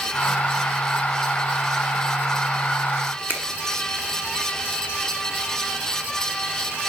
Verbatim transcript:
(no speech)